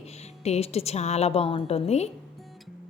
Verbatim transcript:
Taste చాలా బాగుంటుంది.